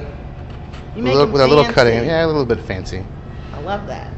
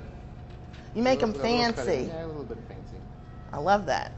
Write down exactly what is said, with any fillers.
You make with a little, with a little cutting. Yeah, a little bit fancy. I love that.